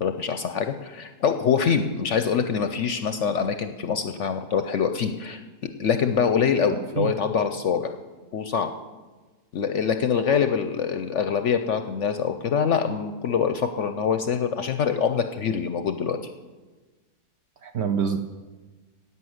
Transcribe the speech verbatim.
المرتبات مش أحسن حاجة، أو هو في، مش عايز أقول لك إن ما فيش مثلًا أماكن في مصر فيها مرتبات حلوة، في، لكن بقى قليل أوي، اللي هو في يتعدّى على الصوابع وصعب. ل لكن الغالب ال الأغلبية بتاعة الناس أو كده لأ، كُلّه بقى يفكّر إن هو يسافر عشان فرق العملة الكبير اللي موجود دلوقتي. إحنا بالض